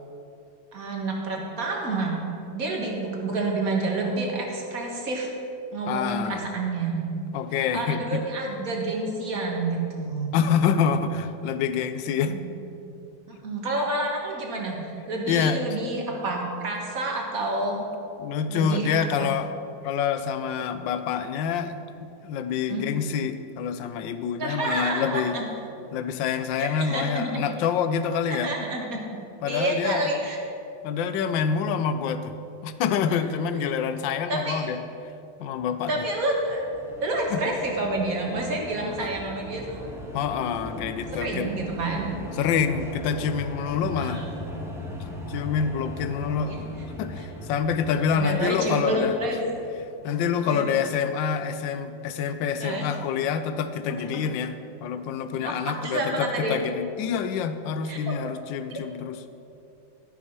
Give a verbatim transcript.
Anak pertama, dia lebih buk- bukan lebih manja, lebih ekspresif ngomongin Ah, perasaannya. Kalau oke. yang kedua ini agak gengsian gitu. Lebih gengsi ya. Mm-mm. Kalau anak lu gimana? Lebih Iya, lebih apa? Perasa atau lucu lebih dia kalau apa? kalau sama bapaknya lebih gengsi, Hmm. kalau sama ibunya malah lebih lebih sayang-sayangan, makanya anak cowok gitu kali ya. Padahal Iya dia kali. padahal dia main mulu sama gua tuh. Cuman giliran sayang nggak Tapi mau dia sama bapaknya. tapi lu lu ekspresif sama dia. Maksudnya bilang sayang sama dia tuh Oh, oh, kayak gitu. sering Kita, gitu kan? sering kita ciumin melulu, malah ciumin pelukin melulu. Sampai kita bilang nanti Namanya lu cium kalau udah peluk terus. nanti lu kalau di S M A, S M, S M P, S M A, Eh, kuliah tetap kita giniin ya. Walaupun lu punya Oh, anak juga tetap kita maksa gini. tadi. Iya, iya, harus gini, harus cium-cium terus.